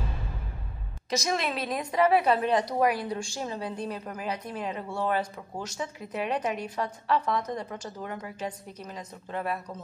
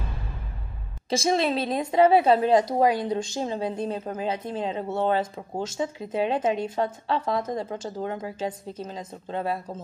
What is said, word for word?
Këshilli i Ministrave ka miratuar një ndryshim në vendimin për miratimin e rregullores për kushtet, kriteret, tarifat, afatet dhe procedurën për klasifikimin e strukturave akumullore.